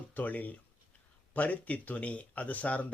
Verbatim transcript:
தொழில், பருத்தி துணி அது சார்ந்த